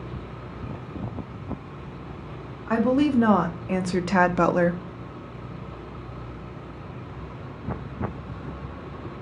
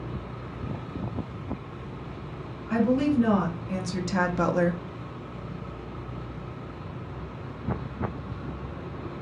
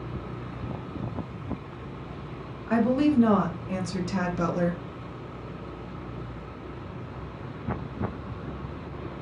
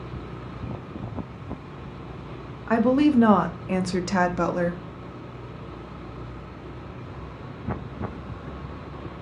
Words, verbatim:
"I believe not," answered Tad Butler.